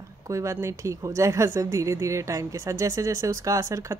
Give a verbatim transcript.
कोई बात नहीं, ठीक हो जाएगा सब धीरे धीरे टाइम के साथ। जैसे जैसे उसका असर खत्म